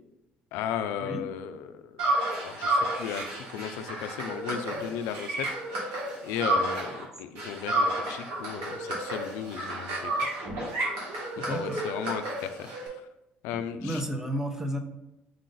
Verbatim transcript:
à, Oui. euh, alors je sais plus à qui, comment ça s'est passé, mais en gros, ils ont donné la recette et, euh, et ils ont ouvert une boutique où euh, c'est le seul lieu où ils ont fait, quoi. Donc, euh, ouais, c'est D'accord. vraiment un truc à faire. Euh, Non, c'est vraiment très intéressant.